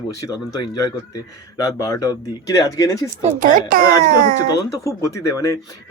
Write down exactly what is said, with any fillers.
বসি তদন্ত এনজয় করতে রাত বারোটা অবধি। কি রে আজকে এনেছিস তো? আজকে হচ্ছে তদন্ত খুব গতিতে, মানে